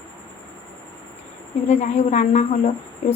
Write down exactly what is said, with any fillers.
এবারে যাই হোক রান্না হলো, এবার